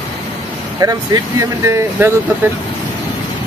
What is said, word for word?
കാരണം C P എമ്മിന്റെ നേതൃത്വത്തിൽ